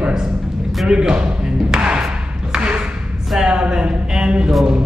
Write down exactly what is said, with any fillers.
First, here we go. And five, six, seven, and go.